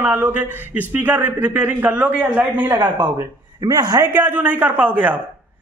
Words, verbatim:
बना लोगे, speaker repairing कर लोगे या लाइट नहीं लगा पाओगे? मैं है क्या जो नहीं कर पाओगे आप?